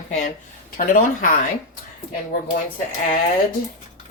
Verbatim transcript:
pan, turn it on high, and we're going to add